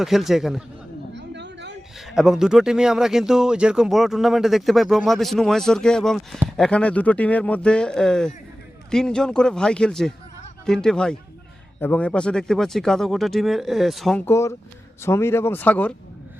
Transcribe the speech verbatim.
খেলছে এখানে এবং দুটো টিমই আমরা কিন্তু যেরকম বড় টুর্নামেন্টে দেখতে পাই ব্রহ্মা বিষ্ণু মহেশ্বরকে, এবং এখানে দুটো টিমের মধ্যে তিনজন করে ভাই খেলছে, তিনটে ভাই। এবং এপাশে দেখতে পাচ্ছি কাদোকোটা টিমের শঙ্কর, সমীর এবং সাগর।